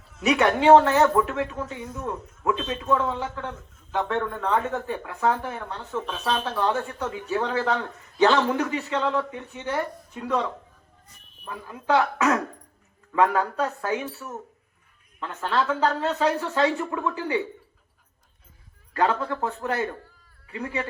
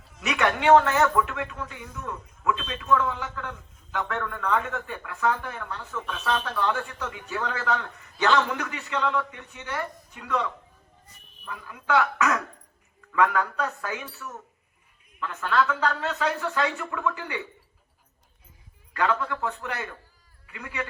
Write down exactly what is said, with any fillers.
నీకు అన్నీ ఉన్నాయా? బొట్టు పెట్టుకుంటే హిందూ బొట్టు పెట్టుకోవడం వల్ల అక్కడ డెబ్బై రెండు నాళ్ళు కలితే ప్రశాంతమైన మనసు, ప్రశాంతంగా ఆలోచిస్తావు. నీ జీవన విధానం ఎలా ముందుకు తీసుకెళ్లాలో తెలిసిదే సింధూరం. మనంతా మనంతా సైన్సు, మన సనాతన ధర్మమే సైన్స్. సైన్స్ ఇప్పుడు పుట్టింది. గడపకి పసుపు రాయడం, క్రిమికేట